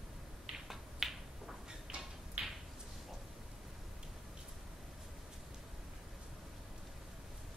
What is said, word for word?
(no speech)